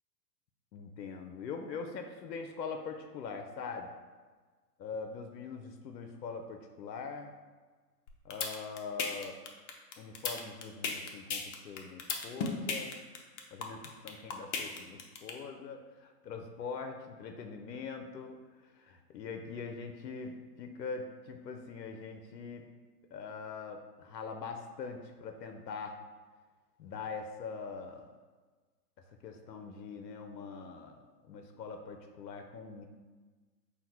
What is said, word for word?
Entendo. Eu, eu sempre estudei em escola particular, sabe? Ah, meus meninos estudam em escola particular. Ah, uniforme dos meus filhos com minha esposa. Alimentação quem dá certo minha esposa. Transporte, entretenimento. E aqui a gente fica, tipo assim, a gente ah, rala bastante para tentar dar essa, essa questão de, né, uma, uma escola particular com